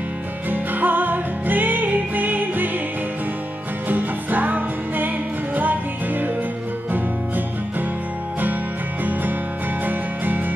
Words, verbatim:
Hardly believe I found a man like you.